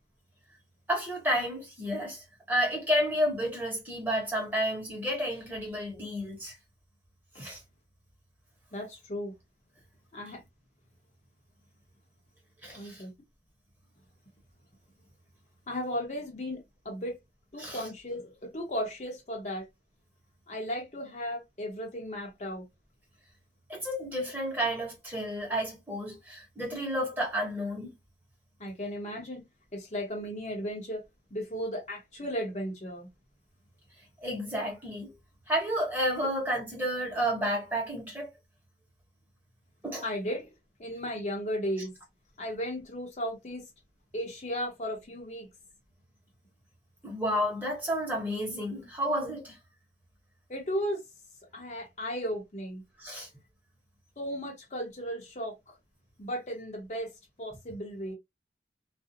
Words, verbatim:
A few times, yes. Uh, it can be a bit risky, but sometimes you get incredible deals. That's true. I ha- one second. I have always been a bit too conscious, too cautious for that. I like to have everything mapped out. It's a different kind of thrill, I suppose. The thrill of the unknown. I can imagine it's like a mini adventure before the actual adventure. Exactly. Have you ever considered a backpacking trip? I did in my younger days. I went through Southeast Asia for a few weeks. Wow, that sounds amazing. How was it? It was eye opening, so much cultural shock, but in the best possible way.